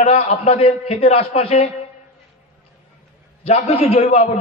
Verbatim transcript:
আপনাদের ক্ষেতের আশপাশে যা কিছু জৈব আবর্জনা